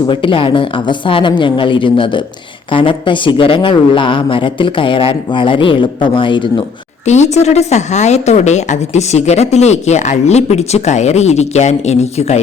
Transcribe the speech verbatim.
ചുവട്ടിലാണ് അവസാനം ഞങ്ങൾ ഇരുന്നത്. കനത്ത ശിഖരങ്ങളുള്ള ആ മരത്തിൽ കയറാൻ വളരെ എളുപ്പമായിരുന്നു. ടീച്ചറുടെ സഹായത്തോടെ അതിന്റെ ശിഖരത്തിലേക്ക് അള്ളിപ്പിടിച്ചു കയറിയിരിക്കാൻ എനിക്ക് കഴിഞ്ഞു.